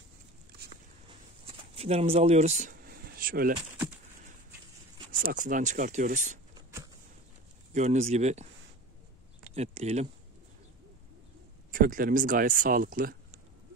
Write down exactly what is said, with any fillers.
Fidanımızı alıyoruz. Şöyle saksıdan çıkartıyoruz. Gördüğünüz gibi netleyelim. Köklerimiz gayet sağlıklı.